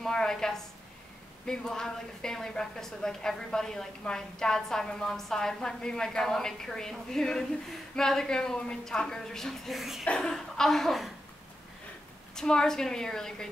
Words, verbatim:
Tomorrow, I guess, maybe we'll have like a family breakfast with like everybody, like my dad's side, my mom's side. My, maybe my grandma will make Korean food. My other grandma will make tacos or something. um, tomorrow's gonna be a really great